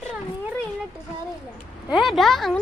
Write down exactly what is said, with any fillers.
Eh, dah.